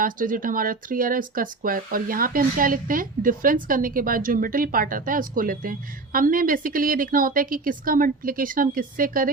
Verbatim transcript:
Last digit हमारा three आ रहा है, इसका स्क्वायर। और यहाँ पे हम क्या लिखते हैं, डिफरेंस करने के बाद जो मिडिल पार्ट आता है उसको लेते हैं। हमने बेसिकली ये देखना होता है कि किसका मल्टीप्लिकेशन हम किससे करें